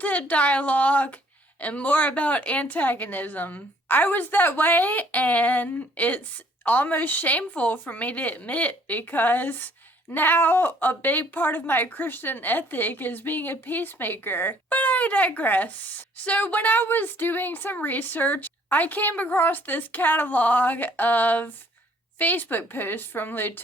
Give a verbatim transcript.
the dialogue and more about antagonism. I was that way, and it's almost shameful for me to admit, because now a big part of my Christian ethic is being a peacemaker. But I digress. So when I was doing some research, I came across this catalog of Facebook posts from Lieutenant